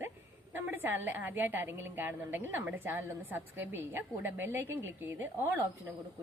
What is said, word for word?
നമ്മുടെ ചാനൽ ആദ്യമായിട്ട് ആരെങ്കിലും കാണുന്നുണ്ടെങ്കിൽ നമ്മുടെ ചാനൽ ഒന്ന് സബ്സ്ക്രൈബ് ചെയ്യുക, കൂടെ ബെല്ലൈക്കൻ ക്ലിക്ക് ചെയ്ത് ഓൾ ഓപ്ഷനും കൂടെ